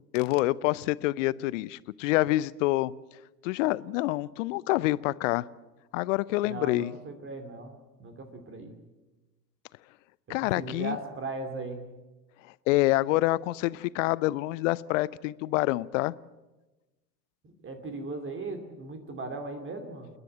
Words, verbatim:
Eu vou, eu posso ser teu guia turístico. Tu já visitou? Tu já? Não, tu nunca veio para cá. Agora que eu lembrei. Não, nunca fui pra aí, não. Nunca fui pra aí. Eu Cara, aqui. As praias aí. É, agora eu aconselho ficar longe das praias que tem tubarão, tá? É perigoso aí? Muito tubarão aí mesmo?